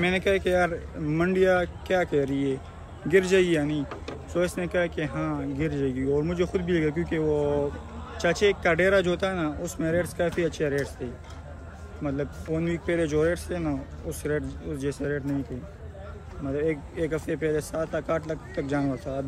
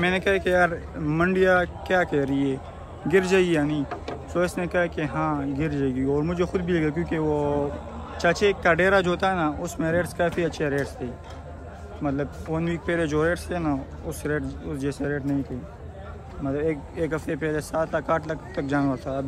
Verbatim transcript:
मैंने कहा कि यार मंडिया क्या कह रही है, गिर जाएगी या नहीं? तो इसने कहा कि हाँ गिर जाएगी, और मुझे खुद भी लगा क्योंकि वो चाचे का डेरा जो था ना उसमें रेट्स काफ़ी अच्छे रेट्स थे, मतलब वन वीक पहले जो रेट्स थे ना उस रेट उस जैसे रेट नहीं थे, मतलब एक एक हफ्ते पहले सात लाख आठ लाख तक जानवर था।